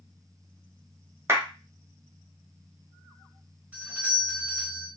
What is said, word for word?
(no speech)